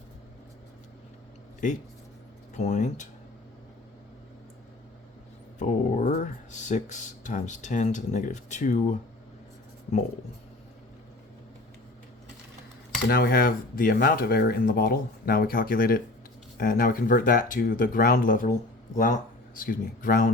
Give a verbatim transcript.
eight point four six times ten to the negative two mole. So now we have the amount of air in the bottle. Now we calculate it, and now we convert that to the ground level, ground, excuse me, ground